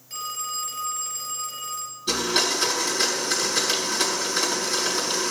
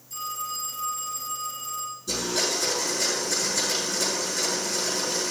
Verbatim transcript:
(no speech)